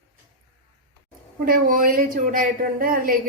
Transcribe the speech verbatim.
ഇവിടെ ഓയിൽ ചൂടായിട്ടുണ്ട്. അതിലേക്ക്